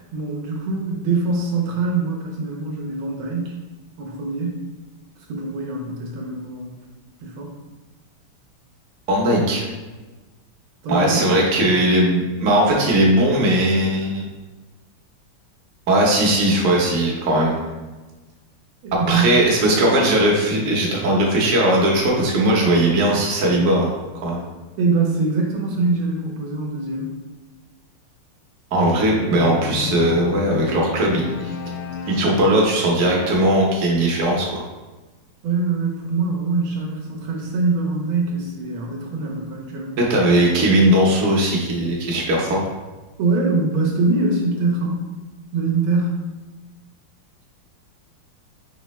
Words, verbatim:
Bon, du coup, défense centrale, moi personnellement, je mets Van Dyke en premier, parce que pour moi, il est incontestablement plus fort. Van Dyke. T'en Ouais, penses c'est quoi? vrai que il est... bah, en fait, il est bon, mais... Ouais, si, si, ouais, si, quand même. Et moi, Après, c'est parce qu'en fait, j'ai réfl- j'étais en train de réfléchir à d'autres choix, parce que moi, je voyais bien aussi Saliba, quand même. eh ben, c'est exactement celui que j'avais proposé en deuxième. En vrai, ben, en plus, euh, ouais, avec leur club, ils, ils sont pas là, tu sens directement qu'il y a une différence, quoi. Ouais, ouais, ouais, pour moi, vraiment, une charnière centrale Saliba Van Dyke, c'est indétrônable actuellement. Peut-être avec Kevin Danso aussi, qui est, qui est super fort. Ouais, ou Bastoni aussi, peut-être, hein, de l'Inter.